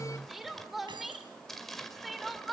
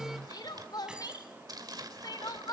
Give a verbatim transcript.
(no speech)